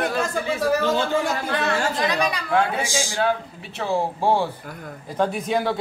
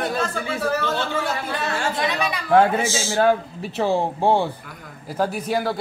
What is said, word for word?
Padre, mira, bicho, vos estás diciendo que